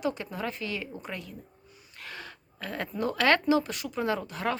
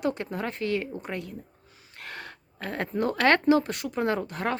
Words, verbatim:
етнографії України. Етно, етно пишу про народ, граф